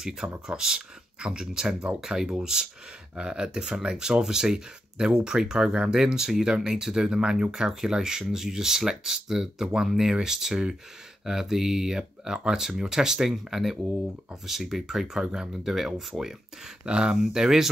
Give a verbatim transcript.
if you come across one hundred ten volt cables uh, at different lengths. So obviously they're all pre-programmed in, so you don't need to do the manual calculations. You just select the the one nearest to uh, the uh, item you're testing, and it will obviously be pre-programmed and do it all for you. Um, there is